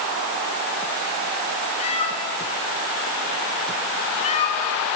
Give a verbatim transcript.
(no speech)